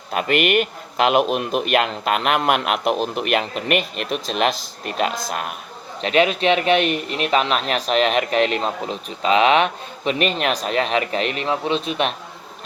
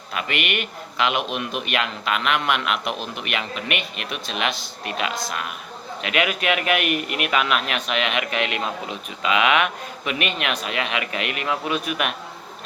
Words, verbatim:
Tapi kalau untuk yang tanaman atau untuk yang benih itu jelas tidak sah. Jadi harus dihargai. Ini tanahnya saya hargai lima puluh juta, benihnya saya hargai lima puluh juta.